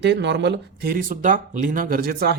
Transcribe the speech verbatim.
ते normal theory सुद्धा लिहिणं गरजेचं आहे.